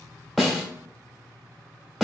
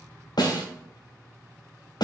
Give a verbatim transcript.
(no speech)